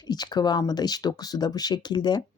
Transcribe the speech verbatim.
İç kıvamı da, iç dokusu da bu şekilde.